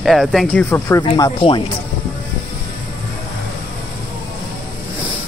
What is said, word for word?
Yeah, thank you for proving my point.